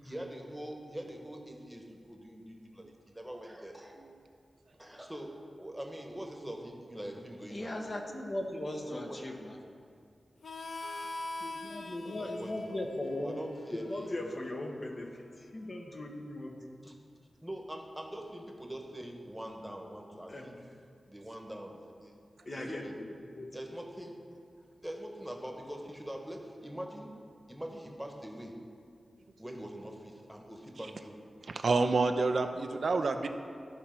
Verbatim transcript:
He had a whole, he had a whole eight years to go. He never went there. So, I mean, what's this of him, like him going? He has achieved what he wants to achieve now. He's not, he's not there for one. He's not there for your own benefit. He don't do what you want to do. No, I'm, I'm just seeing people just saying one down, one to achieve. The one down. Yeah, yeah. There's nothing, there's nothing about, because he should have left. Imagine, imagine he passed away when he was in office and Osibanjo. Oh man, that would have, that would have been